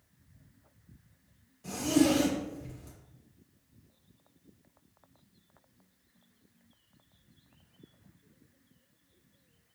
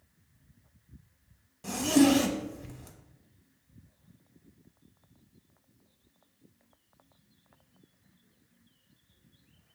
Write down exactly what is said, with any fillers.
(no speech)